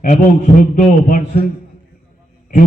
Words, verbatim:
এবং সদ্য অপারেশন